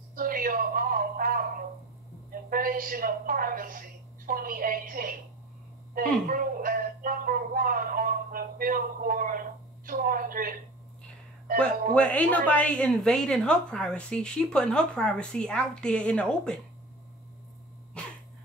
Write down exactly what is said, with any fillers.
studio um, album, Invasion of Privacy, twenty eighteen. They hmm. grew at number one on the Billboard two hundred. Well, well, ain't nobody invading her privacy. She putting her privacy out there in the open.